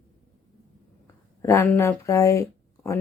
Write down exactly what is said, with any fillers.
রান্না প্রায়